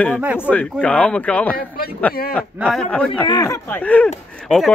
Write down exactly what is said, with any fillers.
Mas é flor de cunha. Calma, calma. É flor de cunha. Não, é flor de cunha, rapaz.